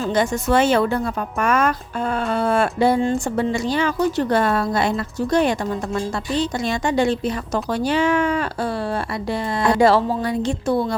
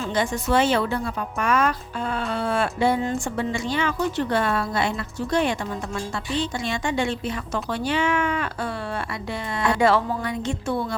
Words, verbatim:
nggak sesuai ya udah nggak apa-apa. Uh, dan sebenarnya aku juga nggak enak juga ya teman-teman, tapi ternyata dari pihak tokonya uh, ada ada omongan gitu, nggak